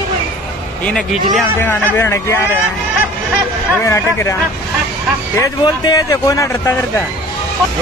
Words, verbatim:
इन्हें खींच लिया हमसे गाने बेरने क्या रहा है, अटक रहा। तेज बोलते हैं कोई ना डरता डरता।